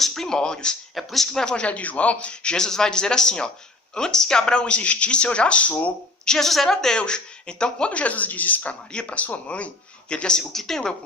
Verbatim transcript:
os primórdios. É por isso que no Evangelho de João, Jesus vai dizer assim, ó, antes que Abraão existisse, eu já sou. Jesus era Deus. Então, quando Jesus diz isso para Maria, para sua mãe, ele diz assim, o que tenho eu com